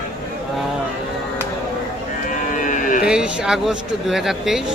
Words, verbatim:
তেইশ আগস্ট দুই হাজার তেইশ।